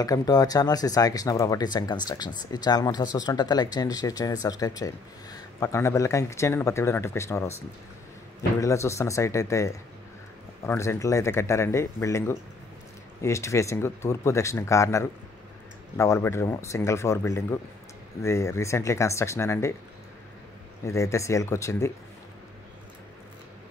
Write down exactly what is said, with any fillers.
Welcome to our channel Shri Sai Krishna properties and constructions. ఈ channel మనసు చూస్తుంటే లైక్ చేయండి, షేర్ చేయండి, సబ్స్క్రైబ్ చేయండి, పక్కన బెల్ ఐకాన్ క్లిక్ చేయండి, ప్రతి వీడియో నోటిఫికేషన్ వరకు వస్తుంది. ఈ వీడియోలో చూస్తున్న సైట్ అయితే రెండు సెంట్లలో అయితే కట్టారండి. బిల్డింగు ఈస్ట్ ఫేసింగ్, తూర్పు దక్షిణ corner, double bedroom, single floor building. ఇది రీసెంట్లీ కన్స్ట్రక్షన్ అండి. ఇదైతే సేల్కి వచ్చింది.